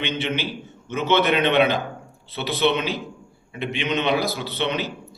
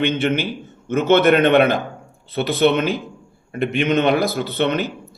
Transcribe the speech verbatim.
వింజుని వృకోదరుని వలన శృతసోముని అంటే భీముని వలన శృతసోముని